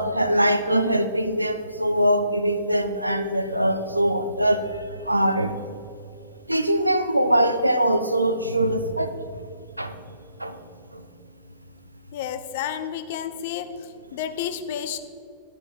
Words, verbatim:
like uh, helping them so uh, giving them and uh, so water or teaching them mobile can also show respect. Yes, and we can say they teach patience